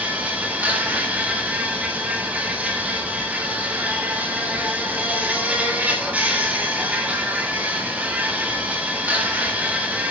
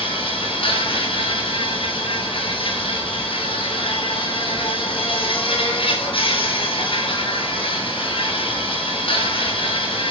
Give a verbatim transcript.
(no speech)